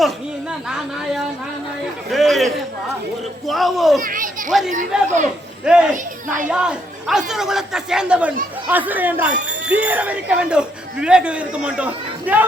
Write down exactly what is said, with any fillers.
ஒரு கோவம் ஒரு விவேகம். நான் யார்? அசுர குலத்தை சேர்ந்தவன். அசுர என்றால் வீரம் இருக்க வேண்டும், விவேகம் இருக்க மாட்டோம்.